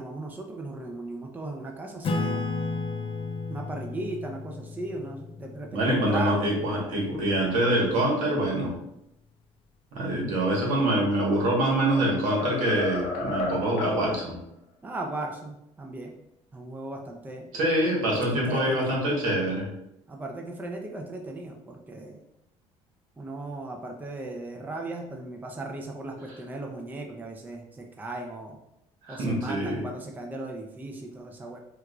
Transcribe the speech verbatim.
Nosotros que nos reunimos todos en una casa, así, una parrillita, una cosa así, una, de repente. Bueno, y, cuando no, y, cuando, y, y antes del counter, bueno, yo a veces cuando me, me aburro más o menos del counter que, que me pongo a jugar Warzone. Ah, Warzone, también, es un juego bastante... Sí, pasó el tiempo ahí bastante chévere. Aparte que es frenético, es entretenido, porque uno, aparte de rabia, pues me pasa risa por las cuestiones de los muñecos, que a veces se caen o... o se matan sí. cuando se caen de los edificios y toda esa web.